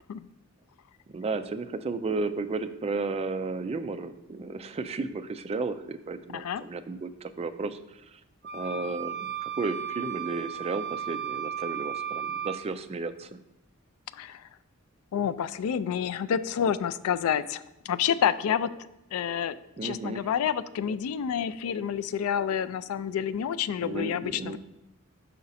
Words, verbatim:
Да, сегодня хотел бы поговорить про юмор э, в фильмах и сериалах, и поэтому у Ага. меня тут будет такой вопрос. А, Какой фильм или сериал последний заставили вас прям до слез смеяться? О, последний. Вот это сложно сказать. Вообще так, я вот, э, честно Мгм. говоря, вот комедийные фильмы или сериалы на самом деле не очень люблю. Я обычно Мгм.